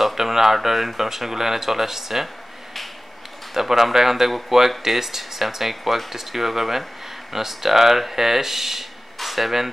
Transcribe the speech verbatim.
Software hardware ইনফরমেশনগুলো এখানে চলে আসছে। তারপর আমরা এখন দেখব কোয়াক টেস্ট, স্যামসাং এর কোয়াক টেস্ট কীভাবে করবেন। Star hash seven